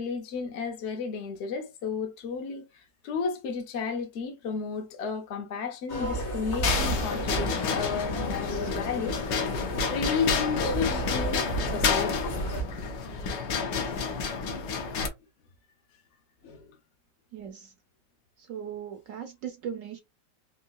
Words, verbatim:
Religion is very dangerous. So truly, true spirituality promotes uh, compassion, discrimination, contributes uh, natural values. Religion should heal society. Yes. So caste discrimination